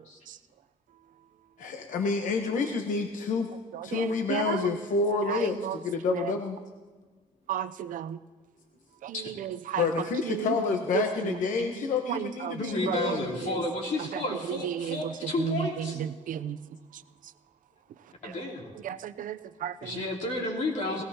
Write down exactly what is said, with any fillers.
I mean, Angel Reese just needs two two rebounds and four layups to get a double double. Onto them. But if Feature Carla is back in the game, she don't even need to do rebounds and four layups. Well, she scored four, four, two points. Damn. Yeah, it's like this. It's hard for she had three of them rebounds.